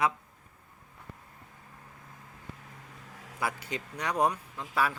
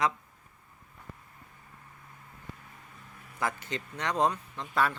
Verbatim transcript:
ครับตัดคลิปนะครับผมน้ำตาล